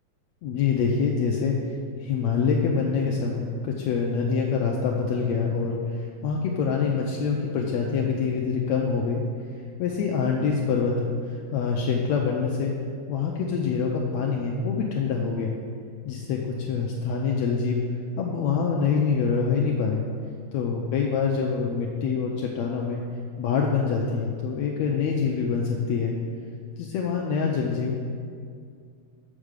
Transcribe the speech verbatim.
जी देखिए, जैसे हिमालय के बनने के समय कुछ नदियों का रास्ता बदल गया और वहाँ की पुरानी मछलियों की प्रजातियाँ भी धीरे-धीरे कम हो गई। वैसे ही आंडीज़ पर्वत अ, श्रृंखला बनने से वहाँ के जो झीलों का पानी है, वो भी ठंडा हो गया, जिससे कुछ स्थानीय जलजीव अब वहाँ नहीं नहीं रह ही नहीं पाए। तो कई बार जब मिट्टी और चट्टानों में बाढ़ बन जाती है, तो एक नई झील भी बन सकती है, जिससे वहाँ नया जलजीव